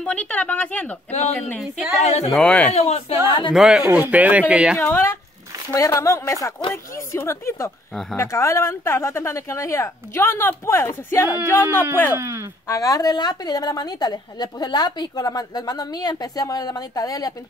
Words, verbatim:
bonito las van haciendo. Es porque necesitan. No es. No es ustedes que ya. Ahora, como dice Ramón, me sacó de quicio un ratito. Ajá. Me acaba de levantar, estaba temprano y que no le dijera, yo no puedo. Dice, cierra, mm. yo no puedo. Agarre el lápiz y dame la manita. Le, le puse el lápiz y con la, man, la mano mía empecé a mover la manita de él y a pintar.